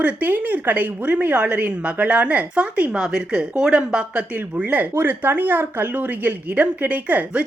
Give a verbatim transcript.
ஒரு தேநீர் கடை உரிமையாளரின் மகளான ஃபாத்திமாவிற்கு கோடம்பாக்கத்தில் உள்ள ஒரு தனியார் கல்லூரியில் இடம் கிடைக்க